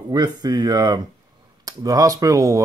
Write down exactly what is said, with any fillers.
With the, uh, the hospital